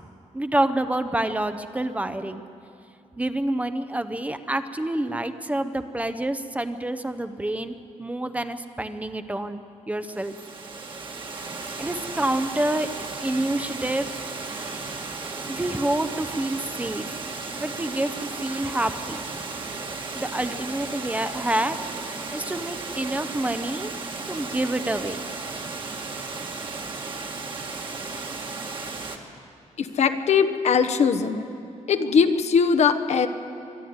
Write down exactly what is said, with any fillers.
We talked about biological wiring. Giving money away actually lights up the pleasure centers of the brain more than spending it on yourself. It is counter initiative. We hope to feel safe, but we give to feel happy. The ultimate ha- hack is to make enough money to give it away. Effective altruism. It gives you the